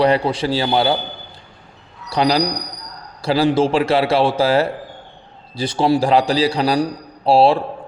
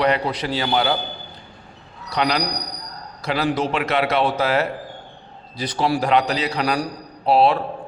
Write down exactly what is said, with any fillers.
है क्वेश्चन ये हमारा, खनन खनन दो प्रकार का होता है, जिसको हम धरातलीय खनन और